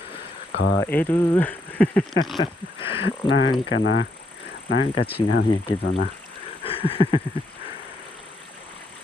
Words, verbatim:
カエルなんかな、なんか違うんやけどな